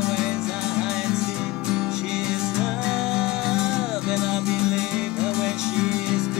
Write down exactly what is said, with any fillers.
ways are high and steep. She is love, and I believe her when she is